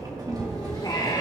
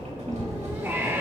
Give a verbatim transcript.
(no speech)